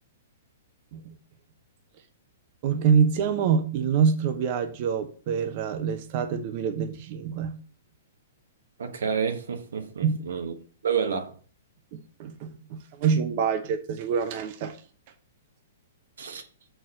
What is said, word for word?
Organizziamo il nostro viaggio per l'estate duemilaventicinque. Ok. Dove là? Facciamoci un budget sicuramente.